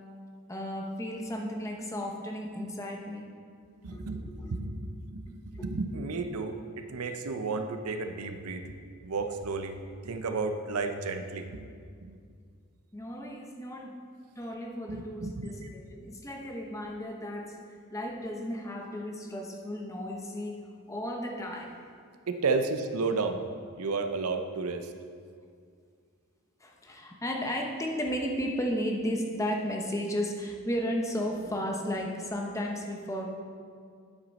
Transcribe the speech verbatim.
uh, feel something like softening inside me. Me too. It makes you want to take a deep breath, walk slowly, think about life gently. Norway is not only for the tourist destination. It's like a reminder that life doesn't have to be stressful, noisy all the time. It tells you slow down, you are allowed to rest. And I think that many people need this that messages. We run so fast, like sometimes we forget